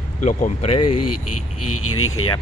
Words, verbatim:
lo compré y, y, y dije, ya